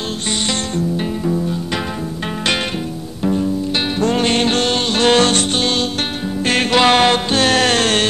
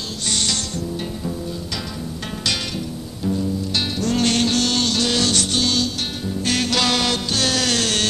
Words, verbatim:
Um lindo rosto igual ao teu.